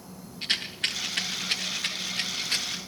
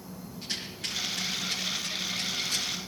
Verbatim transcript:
(no speech)